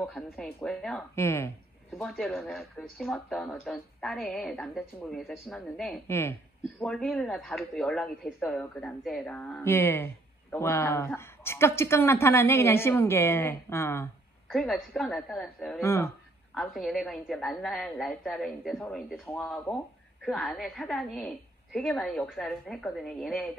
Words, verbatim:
가능성이 있고요. 예. 두 번째로는 그 심었던 어떤 딸의 남자친구를 위해서 심었는데 예. 구월 일일 날 바로 또 연락이 됐어요. 그 남자애랑. 예. 너무 와. 감사... 즉각 즉각 나타나네. 그냥 네. 심은 게. 네. 어. 그러니까 즉각 나타났어요. 그래서 응. 아무튼 얘네가 이제 만날 날짜를 이제 서로 이제 정하고 그 안에 사단이 되게 많이 역사를 했거든요. 얘네들